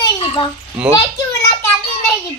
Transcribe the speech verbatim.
नहीं जीवा मैं क्यों बोला कैसे नहीं जीवा